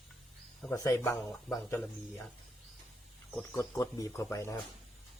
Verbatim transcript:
แล้วก็ใส่บังบังจระบีครับกดกดกดบีบเข้าไปนะครับ